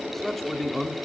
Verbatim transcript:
Such wedding on